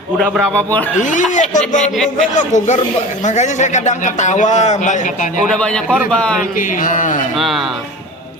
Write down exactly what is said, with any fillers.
Udah berapapun. Iya, korban lo Kogar, makanya saya kadang ketawa. Udah banyak korban. Nah.